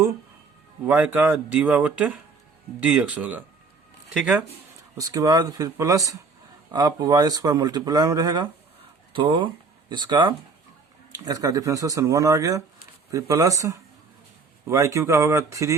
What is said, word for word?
Y का D Y बटे D x होगा। ठीक है, उसके बाद फिर प्लस आप वाई स्क्वायर मल्टीप्लाई में रहेगा तो इसका इसका डिफरेंशिएशन वन आ गया। फिर प्लस वाई क्यू का होगा थ्री